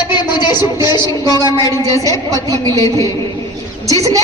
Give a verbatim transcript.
मुझे सुखदेव सिंह गोगा मैडम जैसे पति मिले थे, जिसने